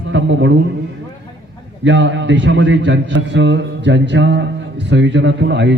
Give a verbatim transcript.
स्तंभ म्हणून या देशामध्ये ज्यांच्या ज्यांच्या संयोजनातून आयोजित